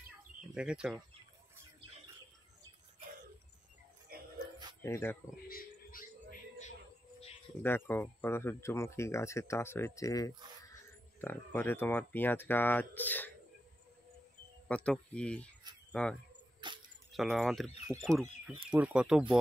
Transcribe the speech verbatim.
দেখেছো? এই দেখো দেখো কত সূর্যমুখী গাছের চাষ হয়েছে। তারপরে তোমার পেঁয়াজ গাছ, কত কি হয়। চলো আমাদের পুকুর পুকুর কত বড়।